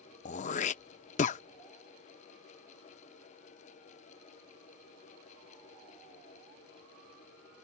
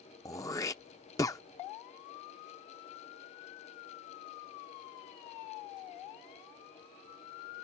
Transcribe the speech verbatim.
(no speech)